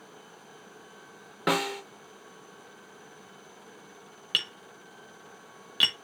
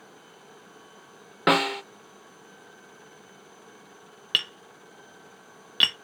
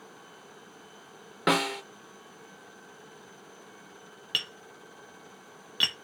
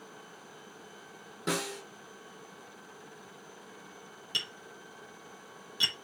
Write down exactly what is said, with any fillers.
(no speech)